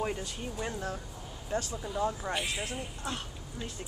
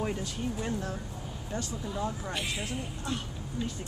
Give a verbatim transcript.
Boy, does he win the best looking dog prize, doesn't he? Oh, at least he